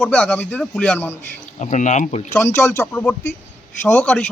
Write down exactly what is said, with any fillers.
করবে আগামী দিনে পুলিয়ার মানুষ। আপনার নাম? চঞ্চল চক্রবর্তী, সহকারী